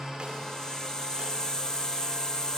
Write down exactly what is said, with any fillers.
(no speech)